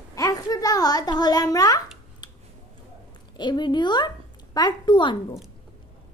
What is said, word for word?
একশোটা হয় তাহলে আমরা এই ভিডিওর পার্ট টু আনবো।